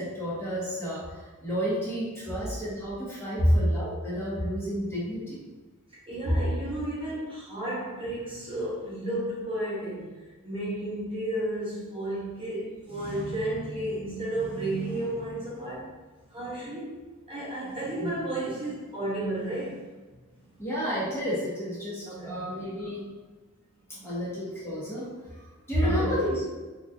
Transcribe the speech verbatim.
that taught us uh, loyalty, trust, and how to fight for love without losing dignity. Yeah, you know, even heartbreaks uh, looked poetic, making tears fall, gi- fall gently instead of breaking your points apart harshly. I, I, I think my voice is audible, right? Yeah, it is. It is just Okay. uh, maybe a little closer. Do you remember? Yes.